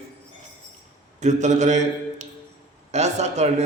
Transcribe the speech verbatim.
कीर्तन करें। ऐसा करने